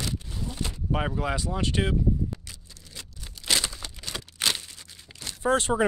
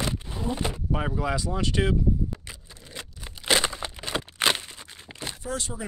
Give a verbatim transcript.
fiberglass launch tube. First, we're going